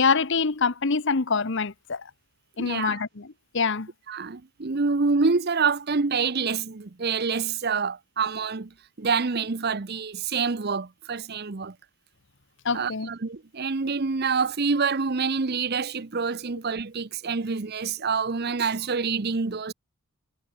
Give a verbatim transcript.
Priority in companies and governments. In a Yeah. modern, yeah. Uh, you know, women are often paid less uh, less uh, amount than men for the same work for same work. Okay. Um, and in uh, fewer women in leadership roles in politics and business, uh, women also leading those